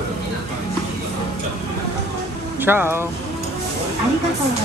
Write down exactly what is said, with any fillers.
Ciao.